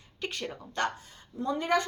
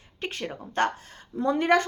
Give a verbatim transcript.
ঠিক সেরকম। তা মন্দিরা